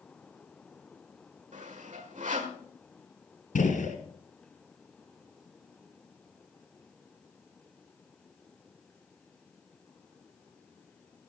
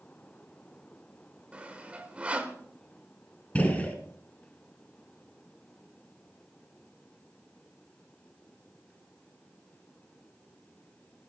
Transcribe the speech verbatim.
(no speech)